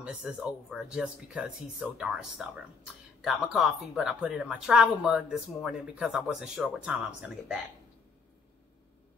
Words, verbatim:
This is over just because he's so darn stubborn. Got my coffee, but I put it in my travel mug this morning because I wasn't sure what time I was going to get back.